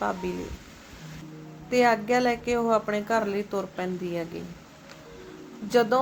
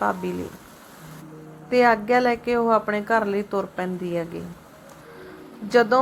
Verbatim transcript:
ਭਾਬੀ ਲਈ ਤੇ ਆਗਿਆ ਲੈ ਕੇ ਉਹ ਆਪਣੇ ਘਰ ਲਈ ਤੁਰ ਪੈਂਦੀ ਹੈਗੀ। ਜਦੋਂ